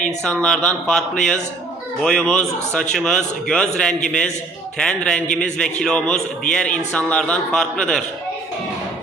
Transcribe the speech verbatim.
İnsanlardan farklıyız. Boyumuz, saçımız, göz rengimiz, ten rengimiz ve kilomuz diğer insanlardan farklıdır.